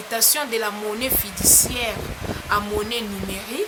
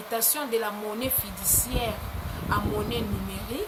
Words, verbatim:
de la monnaie fiduciaire à monnaie numérique,